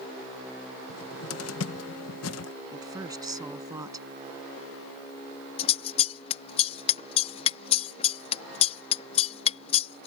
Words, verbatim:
At first Saul thought,